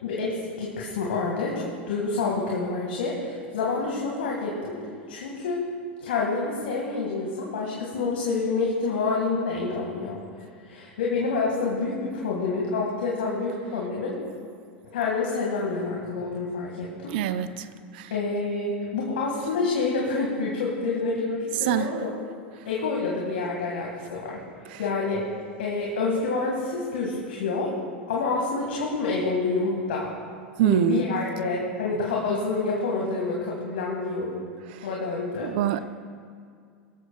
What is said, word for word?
Bir eksiklik kısmı orada. Çok duygusal bakıyorum her şeye. Zamanla şunu fark ettim. Çünkü kendini sevmeyince insan başkasının onu sevebilme ihtimalini de inanmıyor. Ve benim hayatımda büyük bir problemim, altta yatan büyük problemim kendimi sevmemle alakalı olduğunu fark ettim. Evet. Ee, bu aslında şeyle böyle çok derine girmek istedim ama egoyla da bir yerde alakası var. Yani e, özgüvensiz gözüküyor ama aslında çok mu egoluyum da hmm. bir yerde hani daha azını yapamadığımı kabullenmiyorum. Bu